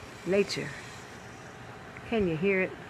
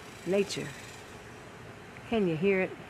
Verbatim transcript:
Nature. Can you hear it?